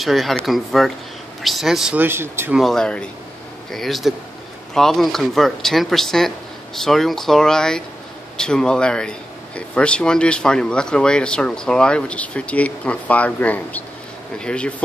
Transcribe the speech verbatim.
Show you how to convert percent solution to molarity. Okay, here's the problem. Convert ten percent sodium chloride to molarity. Okay, first you want to do is find your molecular weight of sodium chloride, which is fifty-eight point five grams. And here's your